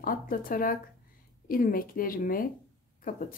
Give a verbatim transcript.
atlatarak ilmeklerimi kapatıyorum.